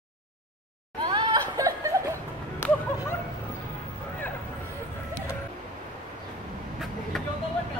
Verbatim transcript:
You don't know what now.